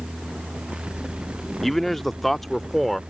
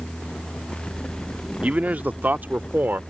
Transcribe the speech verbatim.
Even as the thoughts were formed,